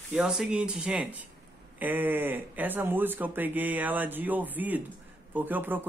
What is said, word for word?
E é o seguinte, gente, é, essa música eu peguei ela de ouvido, porque eu procurei